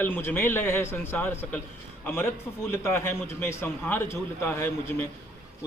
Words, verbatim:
मुझ में लय है संसार सकल, अमरत्व फूलता है मुझ में, संहार झूलता है मुझ में।